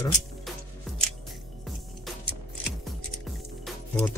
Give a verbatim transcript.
Вот